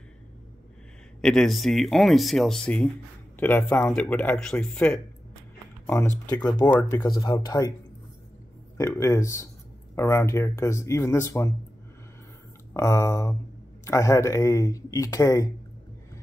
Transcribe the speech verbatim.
It is the only C L C that I found that would actually fit on this particular board because of how tight it is around here. Because even this one, uh, I had a E K